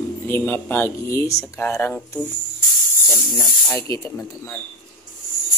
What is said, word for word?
lima pagi, sekarang tuh jam enam pagi teman-teman.